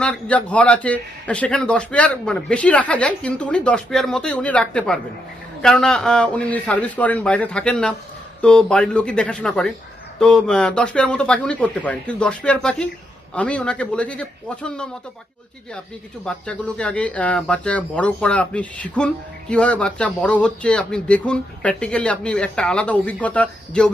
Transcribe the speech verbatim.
ওনার যা ঘর আছে সেখানে দশ পেয়ার মানে বেশি রাখা যায়, কিন্তু উনি দশ পেয়ার মতোই উনি রাখতে পারবেন, কেননা উনি সার্ভিস করেন, বাইরে থাকেন না, তো বাড়ির লোকই দেখাশোনা করে, তো দশ পেয়ার মতো পাখি উনি করতে পারেন। কিন্তু দশ পেয়ার পাখি আমি ওনাকে বলেছি যে পছন্দ মতো পাখি, বলছি যে আপনি কিছু বাচ্চাগুলোকে আগে বাচ্চা বড় করা আপনি শিখুন, কিভাবে বাচ্চা বড় হচ্ছে আপনি দেখুন, প্র্যাকটিক্যালি আপনি একটা আলাদা অভিজ্ঞতা, যে